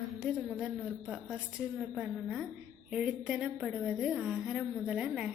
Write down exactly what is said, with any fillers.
வந்து இது முதல் நூற்பா. ஃபஸ்ட்டு நூற்பா என்னென்னா எழுத்தெனப்படுவது அகர முதல நக